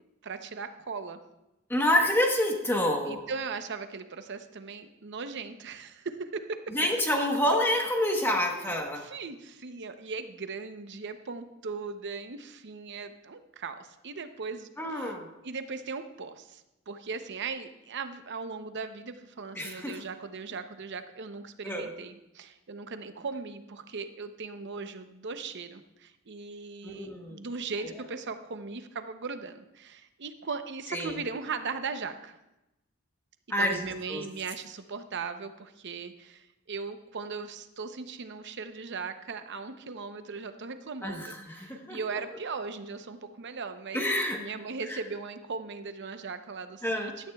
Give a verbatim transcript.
Pra tirar cola. Não acredito. Então eu achava aquele processo também nojento. Gente, é um rolê comer jaca. Sim, sim, e é grande, é pontuda, enfim, é um caos. E depois Hã. e depois tem o pós, porque assim, aí a ao longo da vida eu fui falando assim: "Eu odeio jaca, odeio jaca, odeio jaca", eu nunca Hã. experimentei, eu nunca nem comi, porque eu tenho nojo do cheiro, e Hum, do jeito que o é. pessoal comia e ficava grudando. E quan e só que eu virei Sim. um radar da jaca. E Ai, talvez minha mãe me Jesus. ache insuportável, porque eu quando eu estou sentindo o cheiro de jaca a um quilômetro eu já estou reclamando. E eu era pior, hoje em dia eu sou um pouco melhor, mas minha mãe recebeu uma encomenda de uma jaca lá do Hã. sítio